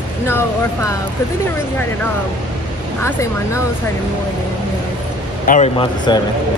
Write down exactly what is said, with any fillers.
No, or five, because it didn't really hurt at all. I say my nose hurted more than his. I rate mine for seven.